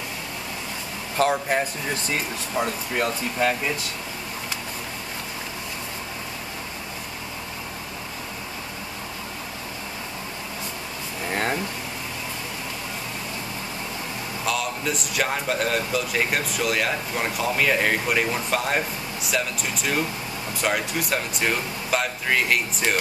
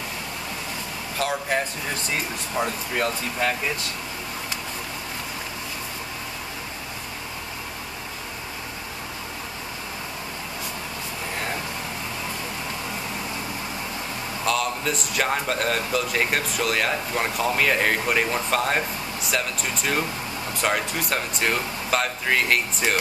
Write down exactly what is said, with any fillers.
Power passenger seat, which is part of the three L T package. And um, this is John, but uh, Bill Jacobs, Joliet. If you want to call me at area code eight one five, seven two two, I'm sorry, two seven two, five three eight two.